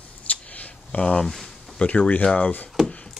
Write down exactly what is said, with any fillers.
Um, but here we have